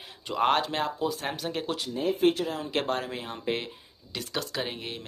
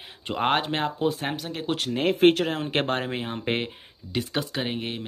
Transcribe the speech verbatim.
जो आज मैं आपको सैमसंग के कुछ नए फीचर हैं उनके बारे में यहाँ पे डिस्कस करेंगे।